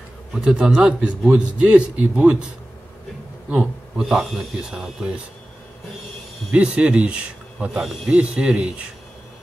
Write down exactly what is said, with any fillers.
вот эта надпись будет здесь и будет, ну, вот так написано, то есть Бисерич, вот так, Бисерич.